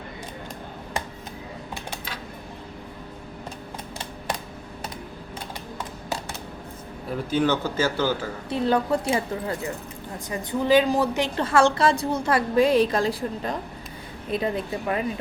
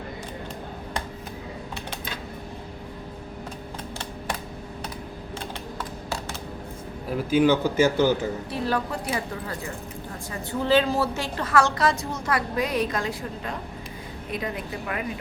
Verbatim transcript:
এবার তিন লক্ষ তিয়াত্তর হাজার টাকা। তিন লক্ষ তিয়াত্তর হাজার। আচ্ছা, ঝুলের মধ্যে একটু হালকা ঝুল থাকবে এই কালেকশনটা, এটা দেখতে পারেন।